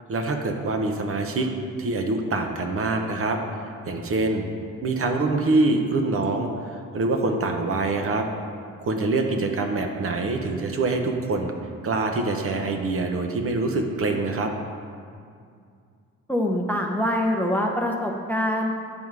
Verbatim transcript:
แล้วถ้าเกิดว่ามีสมาชิกที่อายุต่างกันมากนะครับอย่างเช่นมีทั้งรุ่นพี่รุ่นน้องหรือว่าคนต่างวัยครับควรจะเลือกกิจกรรมแบบไหนถึงจะช่วยให้ทุกคนกล้าที่จะแชร์ไอเดียโดยที่ไม่รู้สึกเกรงนะครับ กลุ่มต่างวัยหรือว่าประสบการณ์